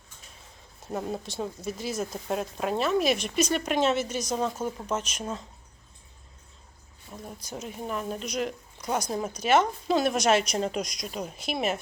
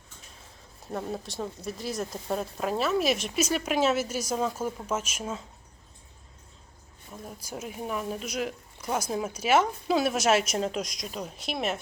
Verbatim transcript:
Нам написано відрізати перед пранням. Я її вже після прання відрізала, коли побачила. Але це оригінальне. Дуже класний матеріал. Ну, не вважаючи на те, що то хімія.